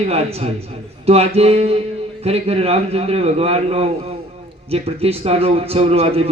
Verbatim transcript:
વાત છે તો આજે ખરેખર રામચંદ્ર ભગવાનનો જે પ્રતિષ્ઠાનો ઉત્સવનો આજે